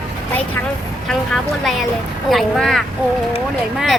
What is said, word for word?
ไปทั้งทั้งพาโบแลนเลยใหญ่มากโอ้เหนื่อยมาก